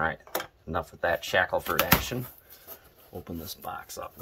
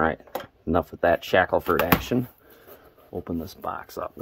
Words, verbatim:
All right, enough with that Shackelford action. Open this box up.